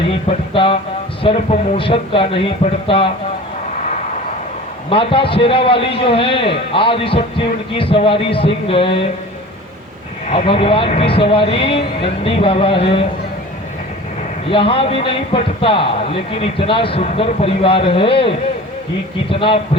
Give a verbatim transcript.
नहीं फटता, सर्प मूषक का नहीं फटता। माता शेरावाली जो है आदिशक्ति, उनकी सवारी सिंह है और भगवान की सवारी नंदी बाबा है। यहाँ भी नहीं पटता, लेकिन इतना सुंदर परिवार है कि कितना